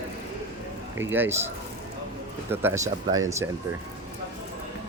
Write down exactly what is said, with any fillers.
Okay guys, ito tayo sa appliance center.